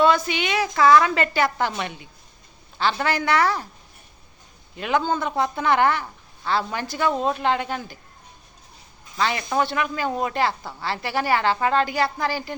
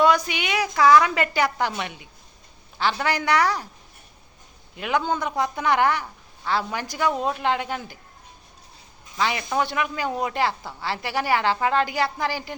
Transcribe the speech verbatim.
కోసి కారం పెట్టేస్తాం మళ్ళీ. అర్థమైందా? ఇళ్ళ ముందరకు వస్తున్నారా? ఆ మంచిగా ఓట్లు అడగండి. మా ఇష్టం వచ్చిన వాళ్ళకి మేము ఓటేస్తాం, అంతేగాని ఆడపాడ అడిగేస్తున్నారు ఏంటండి.